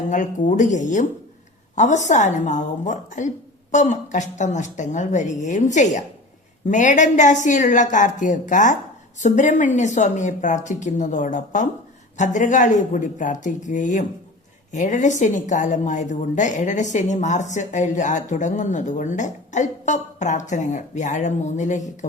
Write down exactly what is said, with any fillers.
ങ്ങൾ കൂടുകയും അവസാനമാകുമ്പോൾ അല്പം കഷ്ടനഷ്ടങ്ങൾ വരികയും ചെയ്യാം. മേടൻ രാശിയിലുള്ള കാർത്തികക്കാർ സുബ്രഹ്മണ്യ സ്വാമിയെ പ്രാർത്ഥിക്കുന്നതോടൊപ്പം ഭദ്രകാളിയെ കൂടി പ്രാർത്ഥിക്കുകയും ഏഴര ശനി കാലമായതുകൊണ്ട് ഏഴര ശനി മാർച്ച് തുടങ്ങുന്നത് കൊണ്ട് അല്പം പ്രാർത്ഥനകൾ വ്യാഴം മൂന്നിലേക്ക്